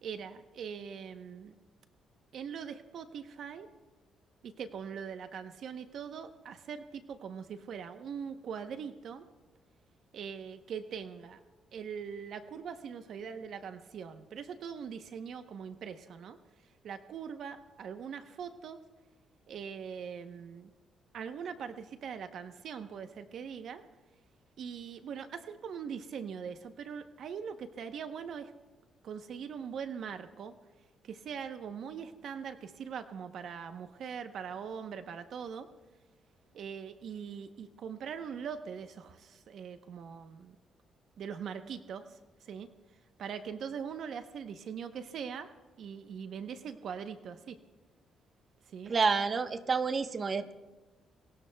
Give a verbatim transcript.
era, eh, en lo de Spotify, viste, con lo de la canción y todo, hacer tipo como si fuera un cuadrito eh, que tenga el, la curva sinusoidal de la canción, pero eso todo un diseño como impreso, ¿no? La curva, algunas fotos, eh, alguna partecita de la canción puede ser que diga, y bueno, hacer como un diseño de eso, pero ahí lo que estaría bueno es conseguir un buen marco, que sea algo muy estándar, que sirva como para mujer, para hombre, para todo, eh, y, y comprar un lote de esos, eh, como de los marquitos, ¿sí? Para que entonces uno le hace el diseño que sea y, y vendés el cuadrito así, ¿sí? Claro, está buenísimo.